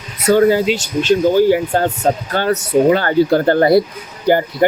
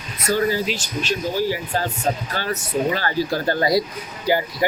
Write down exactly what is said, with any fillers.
सरन्यायाधीश भूषण गवई यांचा सत्कार सोहळा आयोजित करण्यात आला आहे. त्या ठिकाणी